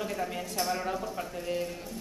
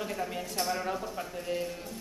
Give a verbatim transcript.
que también se ha valorado por parte del